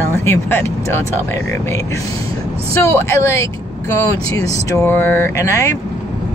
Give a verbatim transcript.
Tell anybody, don't tell my roommate. So I like go to the store and I